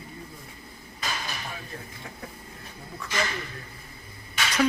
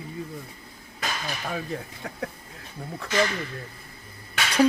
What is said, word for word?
이거 아, 달게 너무 커가지고 이제.